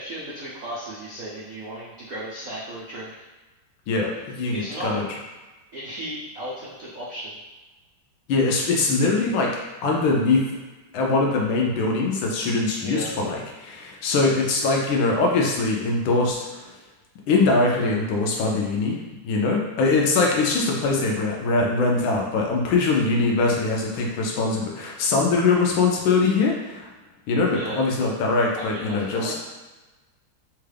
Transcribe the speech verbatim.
In between classes, you say that you wanting to grab a snack or a drink. Yeah, you need to go and drink. Any alternative option? Yeah, it's, it's literally like underneath at one of the main buildings that students use yeah. for like. So it's like, you know, obviously endorsed, indirectly endorsed by the uni, you know. It's like, it's just a place they rent, rent, rent out, but I'm pretty sure the university has to take responsibility, some degree of responsibility here, you know, but yeah. obviously not direct, but, you know, just...